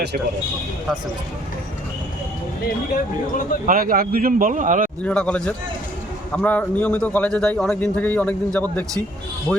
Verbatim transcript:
আর এক দুজন বল। আর দিনহাটা কলেজের আমরা নিয়মিত কলেজে যাই, অনেক দিন থেকেই অনেক দিন যাবত দেখছি বই